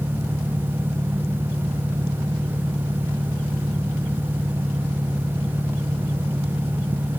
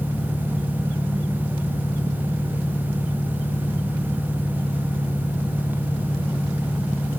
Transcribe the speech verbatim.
(no speech)